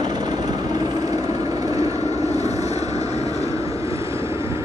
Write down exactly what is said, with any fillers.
(no speech)